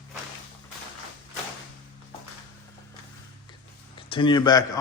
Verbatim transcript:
Continue back